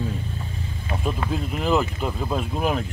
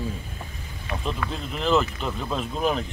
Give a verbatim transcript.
Αυτό του πήρε το νερό και το έφυγε πάνω στην κολόνα.